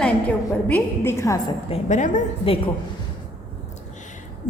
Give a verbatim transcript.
Line के ऊपर भी दिखा सकते हैं। बराबर, देखो